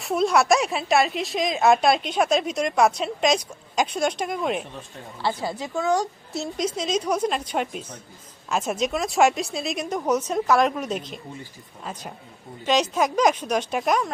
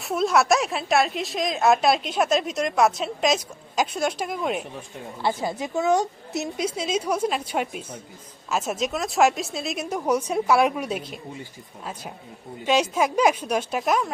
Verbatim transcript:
ফুল হাতা, এখানে টার্কিশের টার্কিশ হাতার ভিতরে পাচ্ছেন। প্রাইস একশো দশ টাকা করে। আচ্ছা, যে কোনো তিন পিস নিলেই হোলসেল নাকি ছয় পিস? আচ্ছা, যে কোনো ছয় পিস নিলেই কিন্তু হোলসেল। কালারগুলো দেখি। আচ্ছা, প্রাইস থাকবে একশো দশ টাকা।